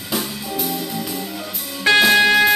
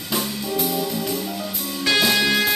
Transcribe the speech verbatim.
(no speech)